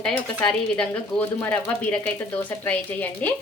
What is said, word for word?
ఒకసారి ఈ విధంగా గోధుమ రవ్వ బీరకాయతో దోశ ట్రై చేయండి.